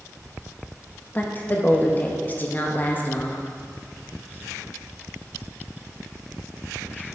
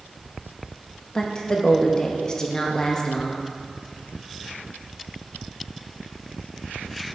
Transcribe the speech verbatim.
But the golden days did not last long.